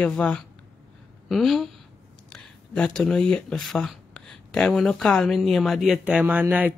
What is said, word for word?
Ever. Mm-hmm. That you know yet me for. Time when you call me name a daytime and night